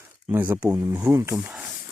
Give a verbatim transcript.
ми заповнимо ґрунтом.